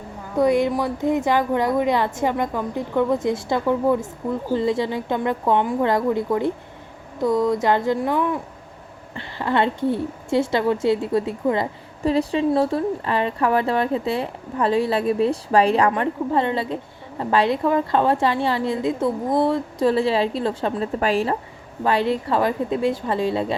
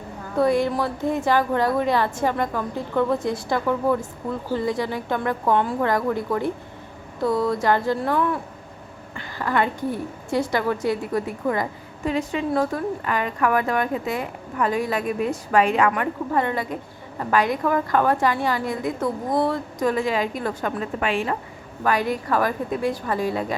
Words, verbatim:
তো এর মধ্যেই যা ঘোরাঘুরি আছে আমরা কমপ্লিট করব, চেষ্টা করব ওর স্কুল খুললে যেন একটু আমরা কম ঘোরাঘুরি করি। তো যার জন্য আর কি চেষ্টা করছি এদিক ওদিক ঘোরার। তো রেস্টুরেন্ট নতুন আর খাবার দাবার খেতে ভালোই লাগে বেশ, বাইরে আমার খুব ভালো লাগে। বাইরে খাবার খাওয়া জানি আনহেলদি, তবুও চলে যায় আর কি, লোভ সামলাতে পারি না। বাইরের খাবার খেতে বেশ ভালোই লাগে।